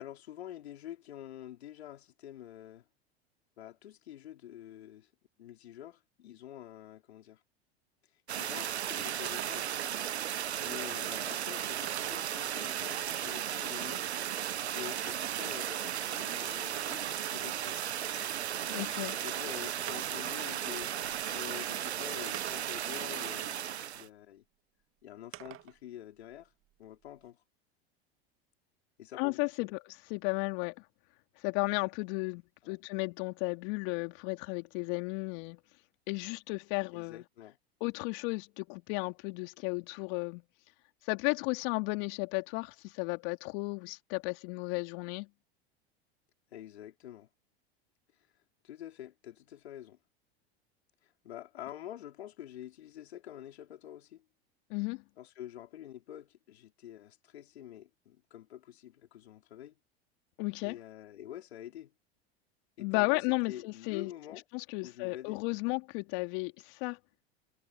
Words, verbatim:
Alors souvent, il y a des jeux qui ont déjà un système, heu, bah, tout ce qui est jeu de multigenre, ils ont un comment dire? Ils ont un système de développement, mais heu, après c'est plutôt orienté sur les jeux vidéo et c'est plutôt, heu, difficile de comprendre. OK. Du coup, heu, c'est un projet où c'est, heu, je sais pas, heu, par exemple, dehors, il y a il y a il y a un enfant qui crie, heu, derrière, on va pas entendre et ça, pour Ah le ça, coup c'est pas c'est pas mal, ouais. Ça permet un peu de de ouais, te mettre dans ta bulle, heu, pour être avec tes amis et et juste faire, heu, exactement. autre chose, te couper un peu de ce qu'il y a autour, heu. Ça peut être aussi un bon échappatoire si ça va pas trop ou si tu as passé une mauvaise journée. Exactement. Tout à fait, tu as tout à fait raison. Bah, à un moment, je pense que j'ai utilisé ça comme un échappatoire aussi. Mmh mh. Parce que je me rappelle une époque, j'étais, heu, stressé, mais comme pas possible à cause de mon travail OK. et heu et ouais, ça a aidé et pour Bah, moi, ouais, non, mais c'était c'est le c'est c'est je moment pense que où je c'est m'évadais. heureusement que tu avais ça